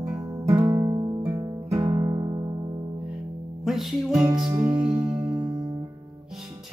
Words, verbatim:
When she winks me